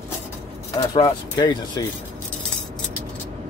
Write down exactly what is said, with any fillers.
That's right, some Cajun seasoning.